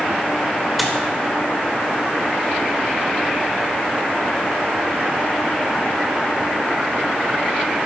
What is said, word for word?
(no speech)